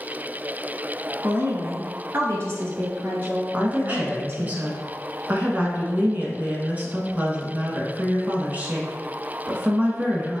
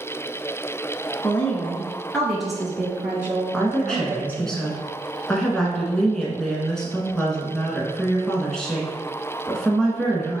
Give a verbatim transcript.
Well, anyway, I'll be just as big, Rachel. I can share with you, son. I have acted leniently in this unpleasant matter for your father's sake, but from my very heart